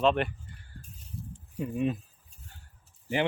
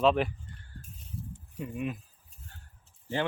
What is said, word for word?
รอบเลยเนี่ย